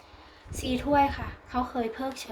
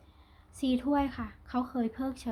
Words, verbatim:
สี่ถ้วยค่ะเขาเคยเพิกเฉ